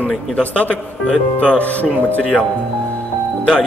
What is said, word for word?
Недостаток – это шум материала. Да,